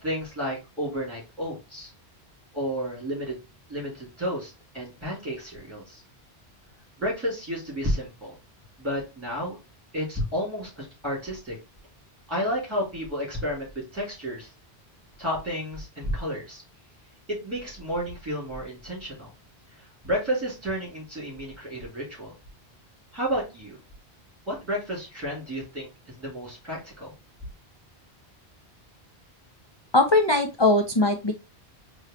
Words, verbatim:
Things like overnight oats or limited limited toast and pancake cereals. Breakfast used to be simple, but now it's almost a- artistic. I like how people experiment with textures, toppings, and colors. It makes morning feel more intentional. Breakfast is turning into a mini creative ritual. How about you? What breakfast trend do you think is the most practical? Overnight oats might be